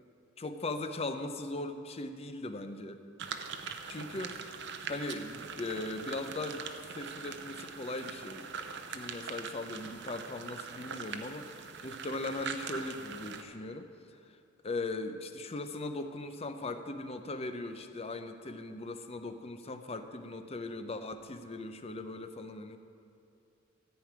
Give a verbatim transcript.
çok fazla çalması zor bir şey değildi bence. Çünkü hani e, biraz daha ses üretmesi kolay bir şey. Şimdi mesela saldırı bir gitar kalması bilmiyorum ama muhtemelen hani şöyle diye düşünüyorum. Ee, işte şurasına dokunursam farklı bir nota veriyor, işte aynı telin burasına dokunursam farklı bir nota veriyor, daha tiz veriyor, şöyle böyle falan hani.